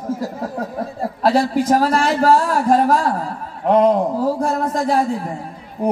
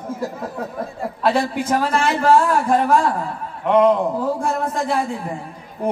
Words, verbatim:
अजन पीछा में आइल बा घरवा ओ घरवा सजा दे।